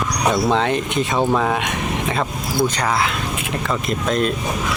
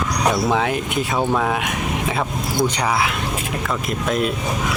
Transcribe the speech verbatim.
ดอกไม้ที่เขามานะครับบูชาแล้วก็เก็บไป